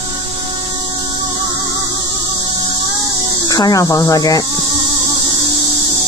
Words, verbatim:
穿上缝合针。